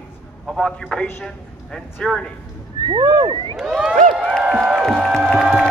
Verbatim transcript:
of occupation and tyranny. Woo!